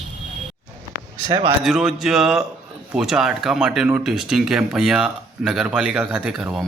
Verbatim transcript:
સાહેબ, આજરોજ પોચા હાડકા માટેનો ટેસ્ટિંગ કેમ્પ અહીંયા નગરપાલિકા ખાતે કરવામાં